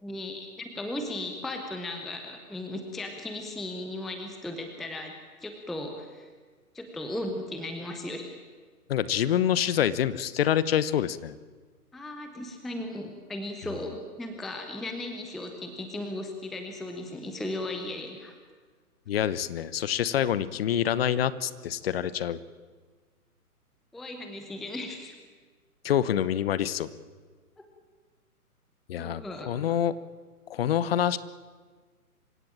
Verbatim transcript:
で、なんかもしパートナーがめめっちゃ厳しいミニマリストだったら、ちょっと、ちょっと、うんってなりますよね。なんか自分の資材全部捨てられちゃいそうですね。ああ、確かにありそう。なんか、いらないでしょって言って全部捨てられそうですね。それは嫌やな。嫌ですね。そして最後に君いらないなっつって捨てられちゃう。怖い話じゃないです。恐怖のミニマリスト。いやー、この、この話